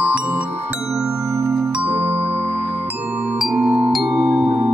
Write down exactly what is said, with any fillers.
(no speech)